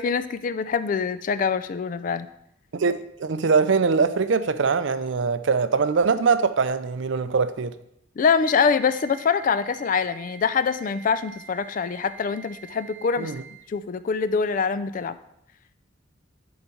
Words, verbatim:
في ناس كتير بتحب تشجع برشلونة فعلا. انت انت تعرفين الافريقيا بشكل عام يعني آه، ك... طبعا البنات ما اتوقع يعني يميلون للكره كثير. لا مش قوي، بس بتفرج على كأس العالم، يعني ده حدث ما ينفعش ما تتفرجش عليه، حتى لو انت مش بتحب الكورة بس لازم امم تشوفه، ده كل دول العالم بتلعب.